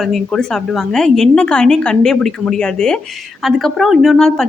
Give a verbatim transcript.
குழந்தைங்க கூட சாப்பிடுவாங்க. என்ன காய்னே கண்டே பிடிக்க முடியாது. அதுக்கப்புறம் இன்னொரு நாள்